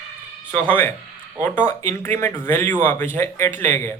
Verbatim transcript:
સો હવે auto increment value આપે છે એટલે કે